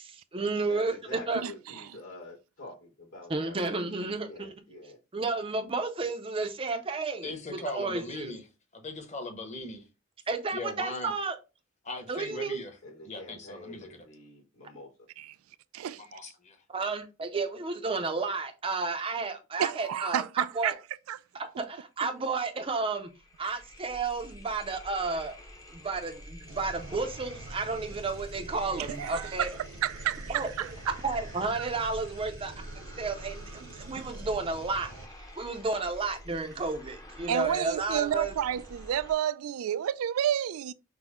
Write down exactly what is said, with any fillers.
No, most things do the champagne. They used to call it a Bellini. I think it's called a Bellini. Is that yeah, what that's called? I think maybe. Yeah, I think so. Let me look it up. Mimosa. Mimosa, yeah. Um, yeah, we was doing a lot. Uh, I had, I had, uh, I bought, I bought um oxtails by the uh by the by the bushels. I don't even know what they call them. Okay, I had hundred dollars worth of oxtails, and we was doing a lot. We was doing a lot during COVID. You and know, we ain't seen no prices ever again. What you mean?